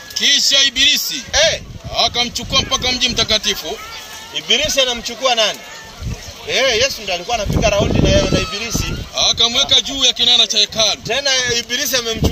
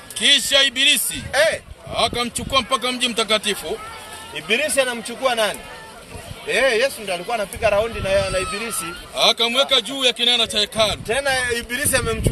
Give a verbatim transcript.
Kisha Ibilisi eh akamchukua mpaka mji mtakatifu. Ibilisi anamchukua nani? Eh, Yesu ndiye alikuwa anapiga raundi na na Ibilisi. Akamweka juu ya kinara cha hekalu. Tena Ibilisi amemchukua